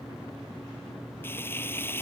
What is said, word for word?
(no speech)